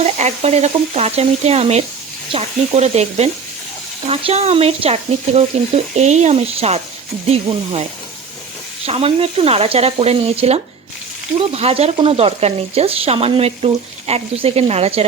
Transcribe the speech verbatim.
একবার এরকম কাঁচা মিঠে আমের চাটনি করে দেখবেন। কাঁচা আমের চাটনির থেকেও কিন্তু এই আমের স্বাদ দ্বিগুণ হয়। সামান্য একটু নাড়াচাড়া করে নিয়েছিলাম, পুরো ভাজার কোনো দরকার নেই, জাস্ট সামান্য একটু এক দু সেকেন্ড নাড়াচাড়া